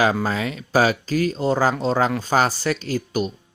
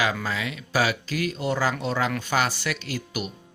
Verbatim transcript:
damai bagi orang-orang fasik itu.